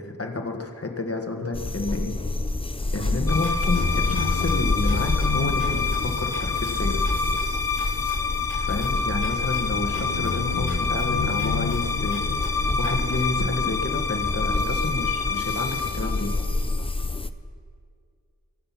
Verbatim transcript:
ارجع برضه في الحته دي، عايز اقول لك ان ايه، ان انت ممكن الشخص اللي معاك هو اللي يخليك تفكر بتفكير سيء، فاهم؟ يعني مثلا لو الشخص اللي قدامك هو مش متعلم او هو عايز واحد جاهز حاجه زي كده، فانت انت اصلا مش مش هيبقى عندك اهتمام بيه.